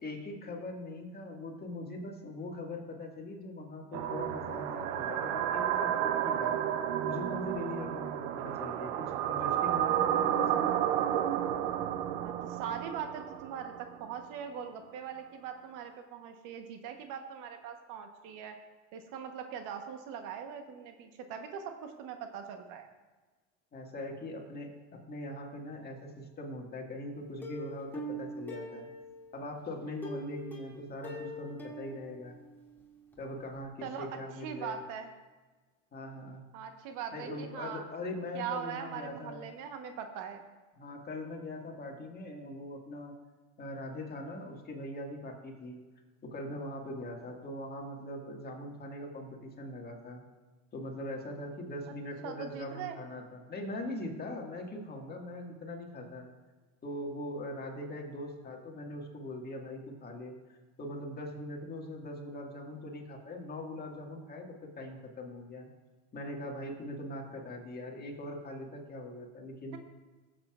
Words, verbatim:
एक एक खबर नहीं था, वो तो मुझे बस वो खबर पता चली जो वहां पे थोड़ा डिस्टेंस ज्यादा हो गया था, बाकी तो सब ठीक ही था। मुझे कौन सी डेली अपडेट खबर पता चलती है, कुछ इंटरेस्टिंग हो तो मुझे पता चले। हाँ तो सारी बातें तो तुम्हारे तक पहुंच रही है, गोलगप्पे वाले की बात तुम्हारे पे पहुंच रही है, जीजा की बात तुम्हारे पास पहुंच रही है, तो इसका मतलब क्या जासूस लगाए हुए तुमने पीछे, तभी तो सब कुछ तुम्हें पता चल रहा है। ऐसा है कि अपने अपने यहाँ पे ना ऐसा सिस्टम होता है, कहीं पे कुछ भी हो रहा होता है पता चल जाता है। अब आप तो अपने ही मोहल्ले की हैं, तो सारा कुछ तो हमें पता ही रहेगा, कब कहाँ चलो किससे क्या अच्छी मिल रहा है। बात है। हाँ हाँ। हाँ अच्छी बात है कि नहीं, अब हाँ अरे मैं क्या कल हो रहा है वहाँ हमारे गया था। मोहल्ले में हमें पता है। हाँ कल मैं गया था पार्टी में, वो अपना अ, राधे था ना, उसके भैया की पार्टी थी। तो कल मैं वहाँ पे गया था, तो वहाँ मतलब जामुन खाने का कंपटीशन लगा था। तो मतलब ऐसा था कि दस मिनट में अच्छा तो दस जीत जामुन गए। खाना था। नहीं मैं नहीं जीता, मैं क्यों खाऊंगा, मैं इतना नहीं खाता। तो वो अ, राधे का एक दोस्त था, तो मैंने उसको बोल दिया भाई तू खा ले। तो मतलब दस मिनट में उसने दस गुलाब जामुन तो नहीं खा पाया, नौ गुलाब जामुन खाया, तब तक टाइम खत्म हो गया। मैंने कहा भाई तूने तो नाक कटा दी यार, एक और खा लेता क्या हो जाता, लेकिन